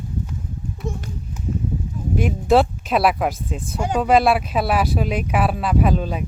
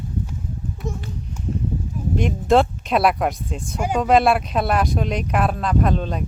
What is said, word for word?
বিদ্যুৎ খেলা করছে। ছোটবেলার খেলা আসলে কার না ভালো লাগে।